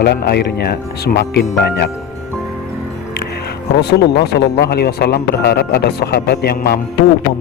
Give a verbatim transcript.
dan airnya semakin banyak. Rasulullah shallallahu alaihi wasallam berharap ada sahabat yang mampu